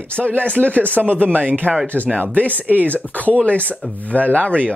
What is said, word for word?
So let's look at some of the main characters now. This is Corlys Velaryon.